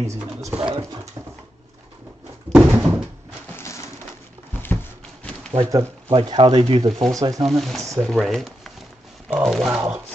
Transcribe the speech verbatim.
amazing of this product. Like the like how they do the full size helmet. That's sick, right? Oh wow.